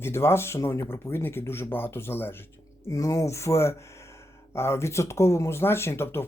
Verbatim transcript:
Від вас, шановні проповідники, дуже багато залежить. Ну, в відсотковому значенні, тобто